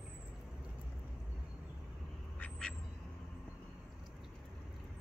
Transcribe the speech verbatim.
(no speech)